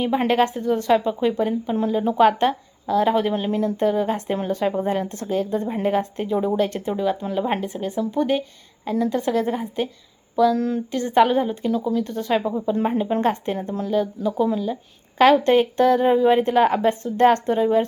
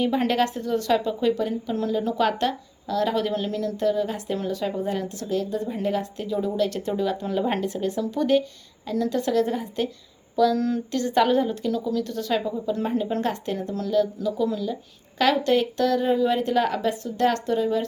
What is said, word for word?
मी भांडे घासते स्वयंपाक होईपर्यंत, पण म्हणलं नको आता राहू दे, म्हणलं मी नंतर घासते, म्हणलं स्वयंपाक झाल्यानंतर सगळे एकदाच भांडे घासते, जेवढे उडायचे तेवढे आता म्हणलं भांडे सगळे संपू दे आणि नंतर सगळेच घासते. पण तिचं चालू झालं की नको मी तुझं स्वयंपाक होईपर्यंत भांडे पण घासते ना, तर म्हणलं नको, म्हणलं काय होतं, एकतर रविवारी तिला अभ्याससुद्धा असतो, रविवार